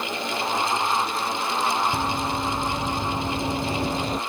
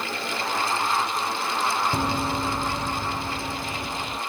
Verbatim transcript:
(no speech)